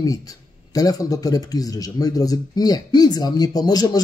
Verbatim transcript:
mit. Telefon do torebki z ryżem. Moi drodzy, nie, nic wam nie pomoże. Może